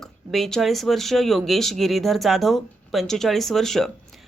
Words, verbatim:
बेचाळीस वर्ष योगेश गिरीधर जाधव, पंचेचाळीस वर्ष